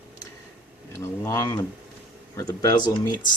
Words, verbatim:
And along the where the bezel meets